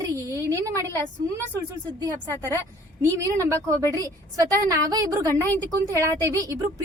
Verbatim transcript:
ಏನೇನು ಮಾಡಿಲ್ಲ, ಸುಮ್ಮನೆ ಸುಳ್ ಸುಳ್ ಸುದ್ದಿ ಹಬ್ಸಾತಾರ. ನೀವೇನು ನಂಬಕ್ ಹೋಗ್ಬೇಡ್ರಿ. ಸ್ವತಃ ನಾವೇ ಇಬ್ರು ಗಂಡ ಹೆಂಡತಿ ಕುಂತ ಹೇಳಾತೇವಿ. ಇಬ್ರು